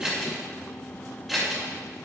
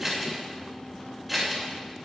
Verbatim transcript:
(no speech)